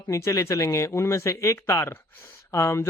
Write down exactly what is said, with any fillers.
नीचे ले चलेंगे, उनमें से एक तार जो